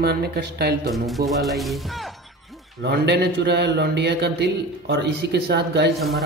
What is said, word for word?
मारने का स्टाइल तो नूबो वाला ही है। लौंडे ने चुराया लौंडिया का दिल। और इसी के साथ गाइस हमारा